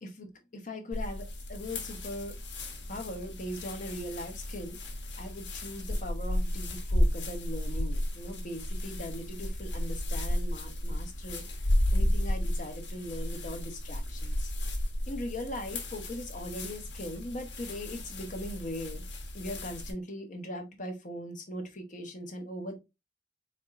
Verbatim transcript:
If if I could have ever superpower based on a real life skill, I would choose the power of deep focus and learning. You know, basically the ability to full understand and ma- master anything I decided to learn without distractions. In real life, focus is already a skill, but today it's becoming rare. We are constantly interrupted by phones, notifications, and overthinking